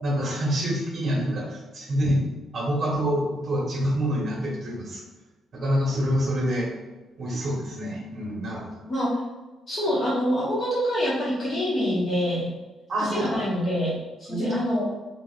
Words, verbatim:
なんか最終的にはなんか全然アボカドとは違うものになってると言います。なかなかそれはそれで美味しそうですね。うん、なるほど。まあ、そう、あの、アボカドがやっぱりクリーミーで、あ、癖がないそうなんだ。ので、全然あの